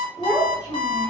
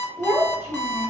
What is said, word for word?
Welcome.